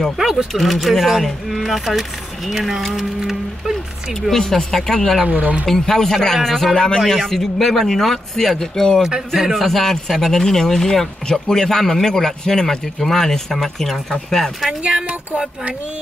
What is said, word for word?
Però questo non c'è una salsina, un po' insipio. Questo ha staccato da lavoro, in pausa pranzo, se voleva mangiarsi tu bei paninozzi, ha detto senza salsa, patatine così. C'ho pure fame, a me colazione mi ha detto male stamattina al caffè. Andiamo col panino.